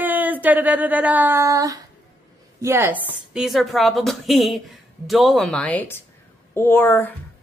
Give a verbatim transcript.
Da da da da da da. Yes, these are probably dolomite or